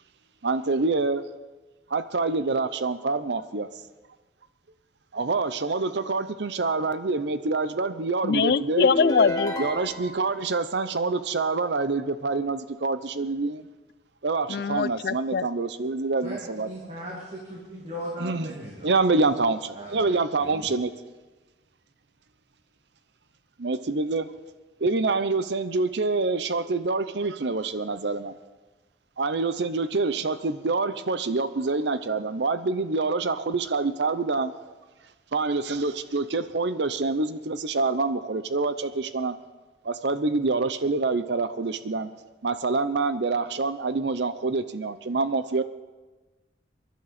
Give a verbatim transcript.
منطقیه؟ حتی اگه درخشانفر مافیاست. آقا شما دوتا کارتتون شهروندیه، مهدی رنجبر بیار بوده تو دک، یاراش بیکار نشستن، شما دوتا شهروند رای دادید به پرینازی که کارتشو دیدین. ببخشید خانم نسیم، من نتم درست شده زیر از این صحبت. اینم بگم تمام شد. اینو بگم تمام شه مهدی. مهدی بده. ببین امیر حسین جوکر شات دارک نمیتونه باشه به نظر من. امیر حسین جوکر شات دارک باشه یاکوزایی نکردن. باید بگید یاراش از خودش قوی‌تر بودن. چون امیر حسین جوکر پوینت داشته، امروز میتونسته شهروند بخوره. چرا باید شاتش کنن؟ پس باید بگید یاراش خیلی قوی‌تر از خودش بودن. مثلا من، درخشان، علی مجان، خودت اینا که من مافیا